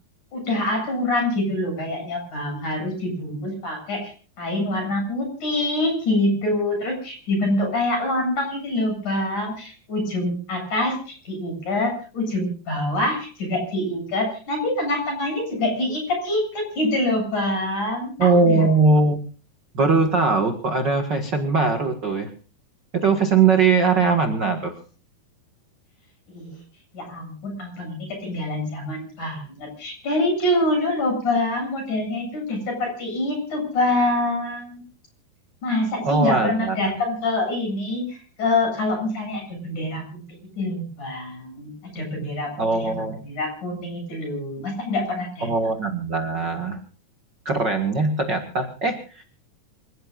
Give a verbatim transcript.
Udah aturan gitu loh kayaknya Bang, harus dibungkus pakai kain warna putih gitu. Terus dibentuk kayak lontong itu loh Bang. Ujung atas diikat, ujung bawah juga diikat. Nanti tengah-tengahnya juga diikat-ikat gitu loh Bang. Tahu nggak? Oh, baru tahu kok ada fashion baru tuh ya. Itu fashion dari area mana tuh? Ih, ya ampun, abang ini ketinggalan zaman banget. Dari dulu loh bang, modelnya itu udah seperti itu bang. Masa sih Oh, nggak pernah alah. datang ke ini, ke kalau misalnya ada bendera putih itu loh bang. Ada bendera putih sama Oh, bendera kuning itu loh. Masa nggak pernah oh, datang? alah. Kerennya ternyata. Eh,